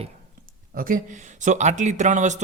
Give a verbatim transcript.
okay, સો આટલી ત્રણ વસ્તુ